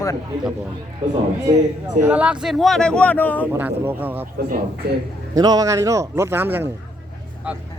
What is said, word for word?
ครับผมตลาดเส้นหัวในหัวเนาะมาหาตลกเข้าครับนี่โน่ว่าไงนี่โน่รถน้ำยังนี่